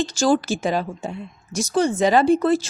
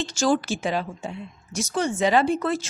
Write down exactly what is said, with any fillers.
एक चोट की तरह होता है जिसको ज़रा भी कोई